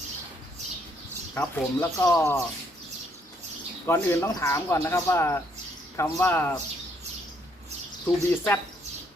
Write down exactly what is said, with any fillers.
ครับผมแล้วก็ก่อนอื่นต้องถามก่อนนะครับว่าคำว่า ทู บี แซด